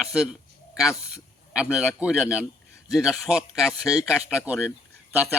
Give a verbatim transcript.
গাছের কাজ আপনারা কইরা নেন, যেটা সৎ কাজ সেই কাজটা করেন, তাতে